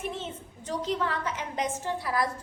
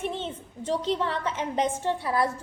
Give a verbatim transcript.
जो कि वहाँ का एम्बेसडर था,